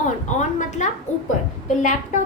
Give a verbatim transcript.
on, on मतलब ऊपर, तो लैपटॉप